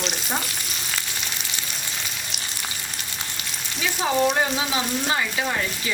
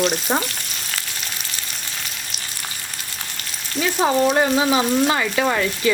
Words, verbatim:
കൊടുക്കാം. ഇനി സവോള ഒന്ന് നന്നായിട്ട് വഴറ്റി